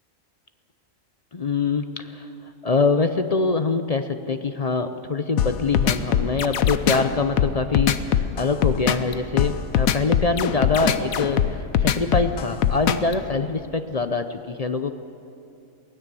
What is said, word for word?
उम, अ, वैसे तो हम कह सकते हैं कि हाँ, थोड़ी-सी बदली है भावनाएँ, अब तो प्यार का मतलब काफ़ी अलग हो गया है। जैसे अ, पहले प्यार में ज़्यादा एक सैक्रिफ़ाइस था, आज ज़्यादा सेल्फ़ रिस्पेक्ट ज़्यादा आ चुकी है। लोगों